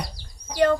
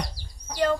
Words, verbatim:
เกี่ยว